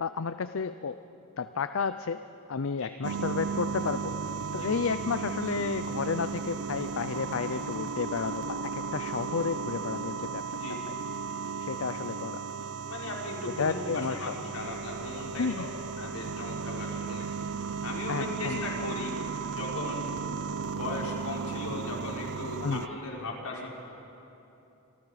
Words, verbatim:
আ আমার কাছে ও তা টাকা আছে। আমি এক মাস সারভাইভ করতে পারবো। তো এই এক মাস আসলে ঘরে না থেকে ভাই বাহিরে, বাহিরে একটু ঘুরতে বেড়ানো বা একেকটা শহরে ঘুরে বেড়ানোর যে জি, ব্যাপারটা ভাই, সেটা আসলে করা। মানে আপনি একটু এটা আরকি আমার শখ। পরিকল্পনার মানুষ আপনার মন, তাই হুম, না? হুম। আ বেশ চমৎকার লাগলো শুনে। আমিও হ্যাঁ, ভাই চেষ্টা ধন্যবাদ। করি যখন বয়স কম ছিল, যখন একটু হুম। আনন্দের ভাবটা ছিল